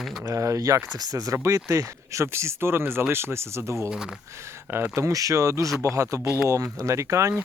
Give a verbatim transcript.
як це все зробити, щоб всі сторони залишилися задоволеними. Тому що дуже багато було нарікань